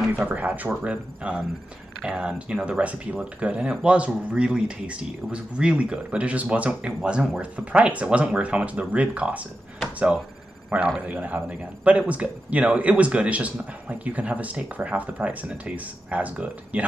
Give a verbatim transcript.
You've ever had short rib, um, and you know the recipe looked good, and it was really tasty. It was really good, but it just wasn't. It wasn't worth the price. It wasn't worth how much the rib costed. So we're not really going to have it again. But it was good. You know, it was good. It's just like you can have a steak for half the price, and it tastes as good. You know.